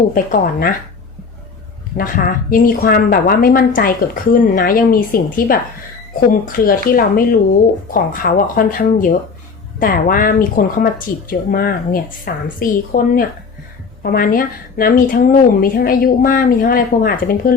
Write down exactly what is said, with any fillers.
ไปก่อนนะนะคะยังมีความแบบว่าไม่มั่นใจเกิดขึ้นนะยังมีสิ่งที่แบบคลุมเครือที่เราไม่รู้ของเขาอะค่อนข้างเยอะแต่ว่ามีคนเข้ามาจีบเยอะมากเนี่ยสามสี่คนเนี่ยประมาณเนี้ยนะมีทั้งหนุ่มมีทั้งอายุมากมีทั้งอะไรพวกอาจจะเป็นเพื่อน